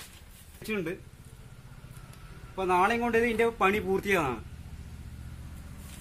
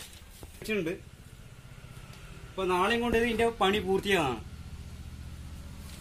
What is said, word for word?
ഇപ്പൊ നാളെയും കൊണ്ട് ഇതിന്റെ പണി പൂർത്തിയാകാണ്.